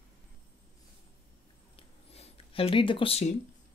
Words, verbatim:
I'll read the question.